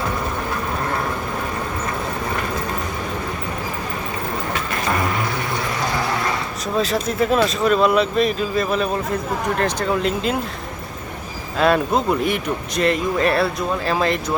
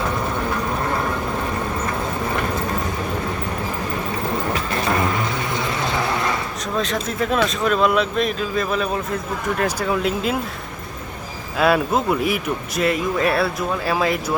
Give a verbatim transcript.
সবাই সাথেই থাকুন, আশা করি ভালো লাগবে। It will be available Facebook, Twitter, Instagram, LinkedIn and Google, YouTube, J U A L জোয়াল, M I জোয়াল।